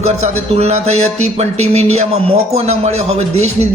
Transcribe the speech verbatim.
સાથે તુલના થઈ હતી, પણ ટીમ ઇન્ડિયામાં મોકો ન મળ્યો. હવે દેશની